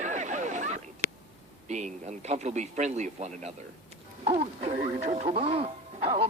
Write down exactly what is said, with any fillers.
Being uncomfortably friendly with one another. Good day, gentlemen. How